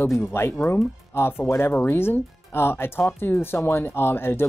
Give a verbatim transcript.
Adobe Lightroom uh, for whatever reason. Uh, I talked to someone um, at Adobe